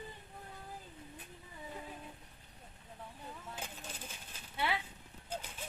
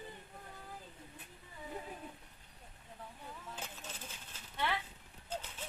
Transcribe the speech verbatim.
ฮะ